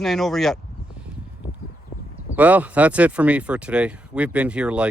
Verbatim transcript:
ain't over yet. Well, that's it for me for today. We've been here like